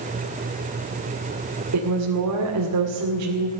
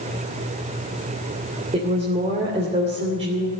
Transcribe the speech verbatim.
It was more as though Sim Ji